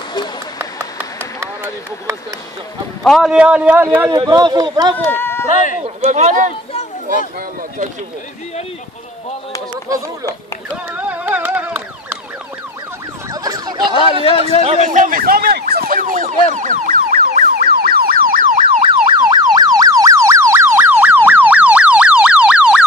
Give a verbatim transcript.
الي الي الي الي برافو برافو برافو عليك واخا يلاه حتى نشوفوا واش غتفازوا ولا الي الي الي صافي صافي